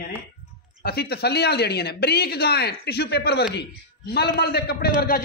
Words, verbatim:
असी तसल्लियां देनियां ने। बरीक गां है टिश्यू पेपर वर्गी, मलमल दे कपड़े वर्गा